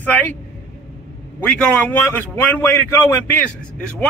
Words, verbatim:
say we going one, it's one way to go in business. It's one